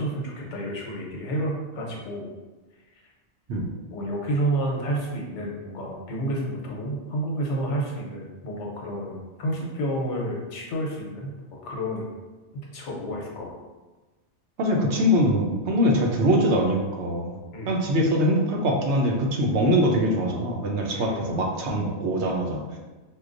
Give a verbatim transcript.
줬으면 좋겠다 이런 식으로 얘기를 해 가지고 뭐 여기서만 할 수 있는 뭔가 미국에서부터는 한국에서만 할 수 있는 뭔가 그런 향수병을 치료할 수 있는 뭐 그런 대처가 뭐가 있을까? 사실 그 친구는 한국에 잘 들어오지도 않으니까 그냥 음. 집에 있어도 행복할 것 같긴 한데 그 친구 먹는 거 되게 좋아하잖아. 맨날 집 앞에서 막차 먹고 오자마자